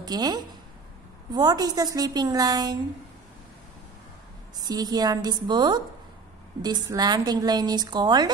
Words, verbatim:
Okay. What is the sleeping line? See here on this book. This landing line is called